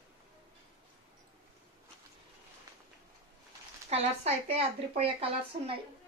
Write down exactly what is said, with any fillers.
Colours అయితే అద్రిపోయే colours ఉన్నాయి.